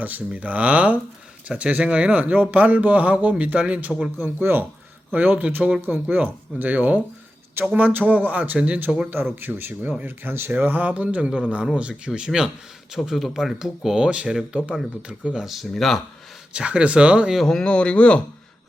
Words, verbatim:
같습니다. 자, 제 생각에는 요 발버하고 밑달린 촉을 끊고요. 요 두 촉을 끊고요. 이제 요 조그만 촉하고 아, 전진 촉을 따로 키우시고요. 이렇게 한 세 화분 정도로 나누어서 키우시면 촉수도 빨리 붙고 세력도 빨리 붙을 것 같습니다. 자, 그래서 이 홍노을이고요.